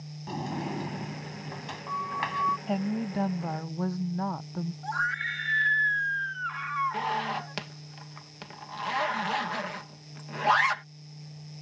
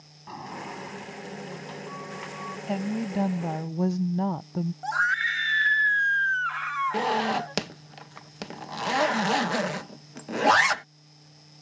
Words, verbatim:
Henry Dunbar was not the